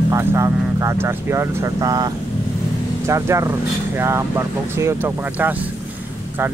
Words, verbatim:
pasang kaca spion serta charger yang berfungsi untuk mengecas